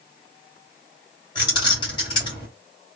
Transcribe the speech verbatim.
(no speech)